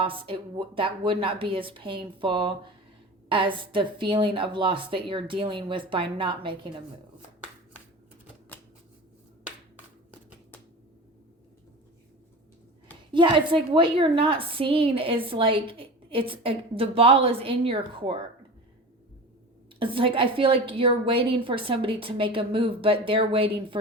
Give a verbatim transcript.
loss, it w- that would not be as painful as the feeling of loss that you're dealing with by not making a move. Yeah, it's like what you're not seeing is like, it's a, the ball is in your court. It's like, I feel like you're waiting for somebody to make a move, but they're waiting for